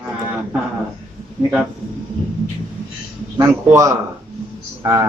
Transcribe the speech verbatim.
อ่านี่ครับนั่งคั่วอ่า